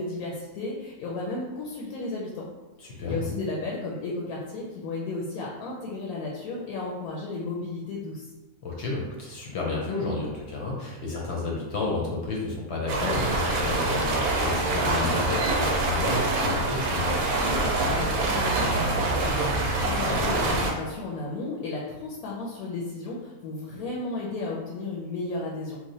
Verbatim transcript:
biodiversité et on va même consulter les habitants. Il y a Super. aussi des labels comme Écoquartier qui vont aider aussi à intégrer la nature et à encourager les mobilités douces. OK, bah, écoute, c'est super bien fait aujourd'hui en tout cas, hein, et certains habitants ou entreprises ne sont pas d'accord avec cette orientation environnementale. Alors, qu'est-ce qui rend cette orientation efficace pour eux? La communication en amont et la transparence sur les décisions vont vraiment aider à obtenir une meilleure adhésion.